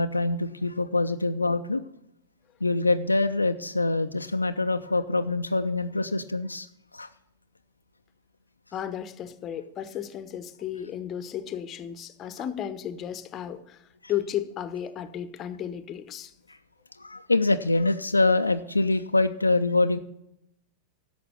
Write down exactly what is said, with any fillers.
are trying to keep a positive outlook, you'll get there. It's uh, just a matter of uh, problem solving and persistence. Ah, that's the spirit. Persistence is key in those situations. Uh, sometimes you just have to chip away at it until it hits. Exactly, and it's uh, actually quite uh, rewarding.